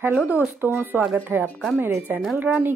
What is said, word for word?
hello दोस्तों, स्वागत है आपका मेरे चैनल रानी